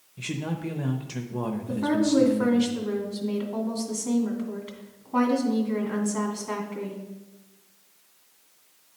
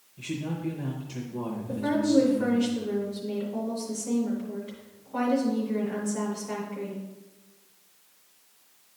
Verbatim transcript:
You should not be allowed to drink water that has been The firm who had furnished the rooms made almost the same report, quite as meager and unsatisfactory.